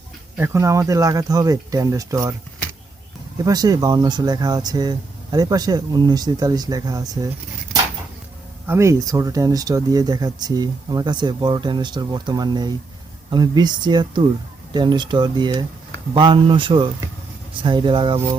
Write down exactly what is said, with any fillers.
এখন আমাদের লাগাতে হবে ট্রানজিস্টর। এপাশে বাউন্নশো লেখা আছে আর এপাশে উনিশশো তেতাল্লিশ লেখা আছে। আমি ছোটো ট্রানজিস্টর দিয়ে দেখাচ্ছি, আমার কাছে বড় ট্রানজিস্টর বর্তমান নেই। আমি বিশ ছিয়াত্তর ট্রানজিস্টর দিয়ে বাউন্নশো সাইডে লাগাবো।